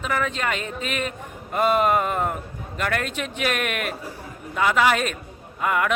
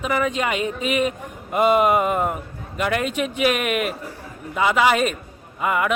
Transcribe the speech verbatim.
तंत्रज्ञान जे आहे ते घड्याळीचे जे दादा आहेत